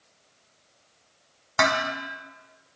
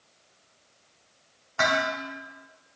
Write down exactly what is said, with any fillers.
(no speech)